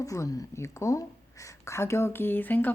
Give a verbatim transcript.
분이고 가격이 생각